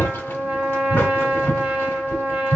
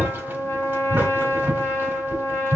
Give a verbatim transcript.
(no speech)